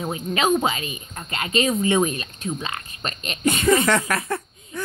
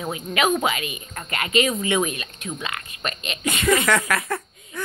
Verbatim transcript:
Nobody. Okay, I gave Louis like two blocks, but yeah.